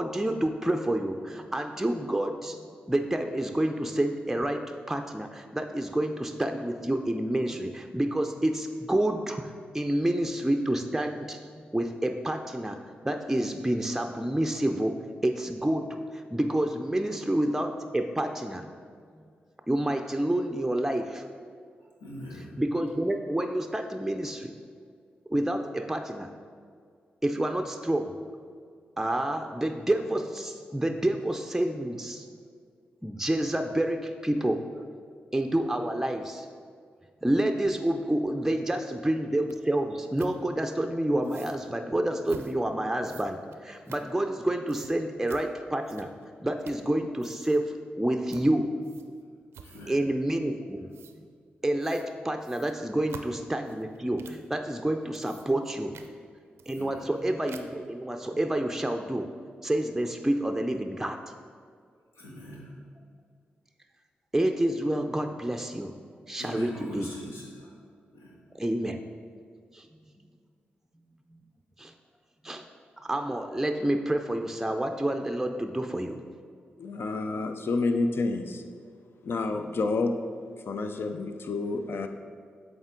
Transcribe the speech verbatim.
continue to pray for you until God, the time is going to send a right partner that is going to stand with you in ministry, because it's good in ministry to stand with a partner that is being submissive. It's good, because ministry without a partner, you might lose your life. Because when you start ministry without a partner, if you are not strong, uh, the devil the devil sends Jezebelic people into our lives. Ladies who, who they just bring themselves. No, God has told me you are my husband. God has told me you are my husband. But God is going to send a right partner that is going to serve with you in ministry. A right partner that is going to stand with you, that is going to support you in whatsoever you in whatsoever you shall do, says the Spirit of the living God. It is well. God bless you. Shall it be? Amen. Amo, let me pray for you, sir. What do you want the Lord to do for you? Uh, so many things. Now, job, financial breakthrough, uh,